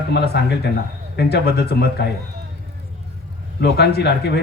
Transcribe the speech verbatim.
तुम्हाला सांगेल त्यांना त्यांच्याबद्दलचं मत काय आहे. लोकांची लाडकी बहीण